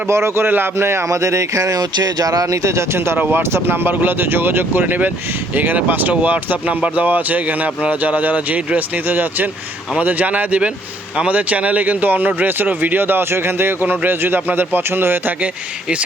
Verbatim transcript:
বড় করে লাভ নাই, আমাদের এখানে হচ্ছে যারা নিতে যাচ্ছেন তারা হোয়াটসঅ্যাপ নাম্বারগুলোতে যোগাযোগ করে নেবেন। এখানে পাঁচটা হোয়াটসঅ্যাপ নাম্বার দেওয়া আছে, এখানে আপনারা যারা যারা যেই ড্রেস নিতে যাচ্ছেন আমাদের জানায় দিবেন। আমাদের চ্যানেলে কিন্তু অন্য ড্রেসেরও ভিডিও দেওয়া আছে, এখান থেকে কোনো ড্রেস যদি আপনাদের পছন্দ হয়ে থাকে